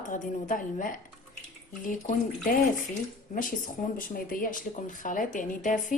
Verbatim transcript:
غادي نوضع الماء اللي يكون دافي ماشي سخون باش ما يضيعش لكم الخليط، يعني دافي